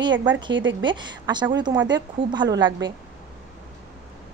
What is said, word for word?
একবার খেয়ে দেখবে, আশা করি তোমাদের খুব ভালো লাগবে।